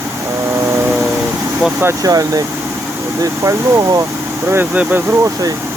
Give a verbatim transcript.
постачальник дизпального, привезли без грошей.